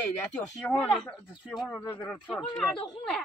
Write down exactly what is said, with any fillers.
一点掉西红柿，西红柿在这这特吃。西红柿都红了。